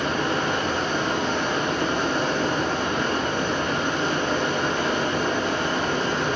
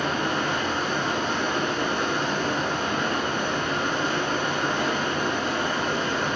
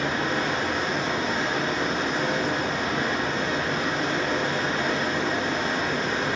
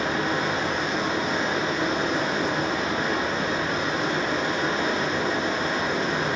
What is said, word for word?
(no speech)